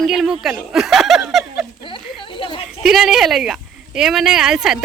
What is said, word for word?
ఎంగిల్ ముక్కలు తినని ఇక ఏమన్నా అది